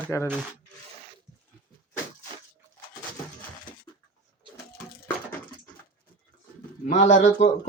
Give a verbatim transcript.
Caralho. Malar ko